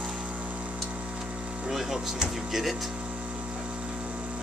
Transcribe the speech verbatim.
I really hope some of you get it.